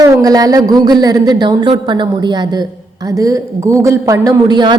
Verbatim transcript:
உங்களால் கூகுளில் இருந்து டவுன்லோட் பண்ண முடியாது. அது கூகுள் பண்ண முடியாத